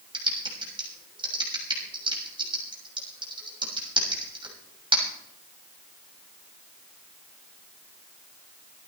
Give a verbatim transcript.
(no speech)